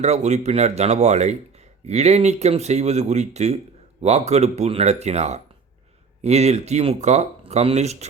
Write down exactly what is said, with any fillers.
சட்டமன்ற உறுப்பினர் தனபாலை இடைநீக்கம் செய்வது குறித்து வாக்கெடுப்பு நடத்தினார். இதில் திமுக, கம்யூனிஸ்ட்,